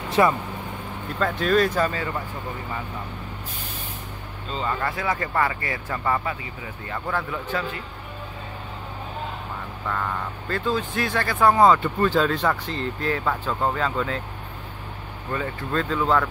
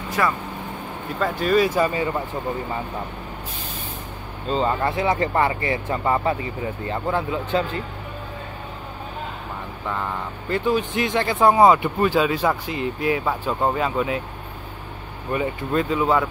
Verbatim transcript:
Jam. Dipek dhewe jame karo Pak Jokowi mantap. Yo, akase lagi parkir jam papat iki berarti. Aku ora ndelok jam sih. Mantap. pitu G seket songo debu jadi saksi piye Pak Jokowi anggone golek duit di luar